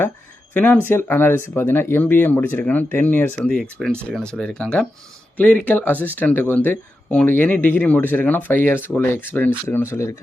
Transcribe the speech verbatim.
Financial analysis பார்த்தீங்கன்னா MBA முடிச்சிருக்கணும், ten years வந்து எக்ஸ்பீரியன்ஸ் இருக்குன்னு சொல்லியிருக்காங்க. கிளரிக்கல் அசிஸ்டண்ட்டுக்கு வந்து உங்களுக்கு எனி டிகிரி முடிச்சிருக்கணும், ஃபைவ் இயர்ஸ் உள்ள எக்ஸ்பீரியன்ஸ் இருக்குன்னு சொல்லியிருக்காங்க.